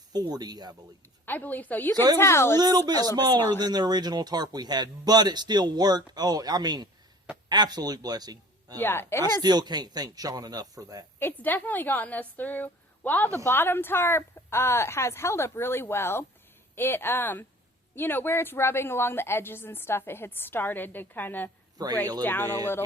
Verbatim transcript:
forty, I believe. I believe so. You so can tell. So it was a little bit a little smaller, bit smaller than the original tarp we had, but it still worked. Oh, I mean, absolute blessing. Uh, yeah, it I has, still can't thank Sean enough for that. It's definitely gotten us through. While the bottom tarp uh, has held up really well, it, um, you know, where it's rubbing along the edges and stuff, it had started to kind of break down a little